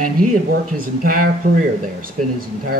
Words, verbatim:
And he had worked his entire career there, spent his entire